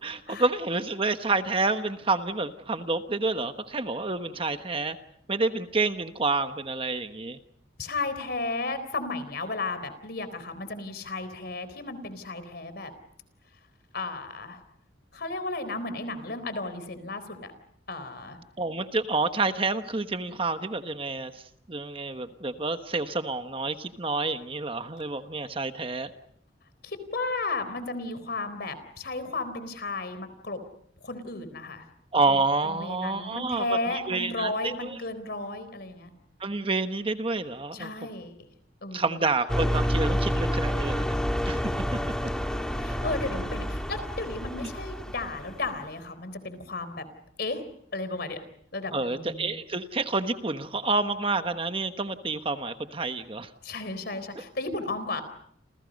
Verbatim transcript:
ผมก็ ผมรู้สึกว่า ชายแท้มันเป็นคำที่แบบคำลบได้ด้วยเหรอ? ก็แค่บอกว่า เออ เป็นชายแท้ ไม่ได้เป็นเก้ง เป็นกวาง เป็นอะไรอย่างงี้ ชายแท้สมัยเนี้ย เวลาแบบเรียกอะค่ะ มันจะมีชายแท้ที่มันเป็นชายแท้แบบ อ่า เขาเรียกว่าอะไรนะ เหมือนไอ้หนังเรื่อง Adolescence ล่าสุดอะ เอ่อ อ๋อ มันจะ อ๋อ ชายแท้มันคือจะมีความที่แบบยังไงอะ ส ยังไง แบบ แบบว่าเซลล์สมองน้อย คิดน้อย อย่างงี้เหรอ? เลยบอกเนี่ยชายแท้ คิดว่ามันจะมีความแบบใช้ความเป็นชายมากลบคนอื่นน่ะค่ะ อ๋อ ใน ในเวย์นั้น มันแท้ มันมี เวมัน ย์ รนั้้อย มันเกได้ด้วย ิน ร้อย อะไรอย่างเงี้ย มันมี เวย์ นี้ได้ด้วยเหรอ? ใชเออ ่ ผม เอคำด่าอ คนบางทีเราต้องคิดลึกขนาดนี้เลยเหรอ? เออ เดี๋ยวนี้เป็น แล้วเดี๋ยวนี้มันไม่ใช่ด่าแล้วด่าเลยอะค่ะ มันจะเป็นความแบบ เอ๊ะ! อะไรประมาณเนี้ย ระดับเออ หนึ่ง จะ เอ๊ะ! คือแค่คนญี่ปุ่นเขาก็อ้อมมาก ๆ แล้วนะ นี่ยังต้องมาตีความหมายคนไทยอีกเหรอ? ใช่ ๆ ๆ แต่ญี่ปุ่นอ้อมกว่า